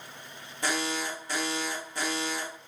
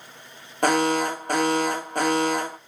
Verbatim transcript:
(no speech)